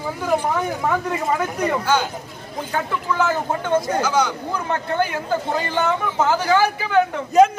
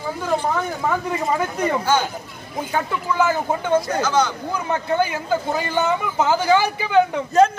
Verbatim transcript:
மந்திர மாந்திரிகம் அனைத்தையும் உன் கட்டுக்குள்ளாக கொண்டு வந்து ஊர் மக்களை எந்த குறையில்லாமல் பாதுகாக்க வேண்டும்.